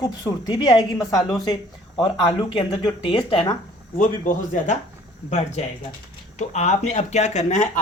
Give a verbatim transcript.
खूबसूरती भी आएगी मसालों से और आलू के अंदर जो टेस्ट है ना वो भी बहुत ज़्यादा बढ़ जाएगा। तो आपने अब क्या करना है,